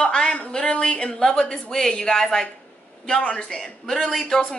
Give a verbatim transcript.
I am literally in love with this wig, you guys. Like, y'all don't understand. Literally throw some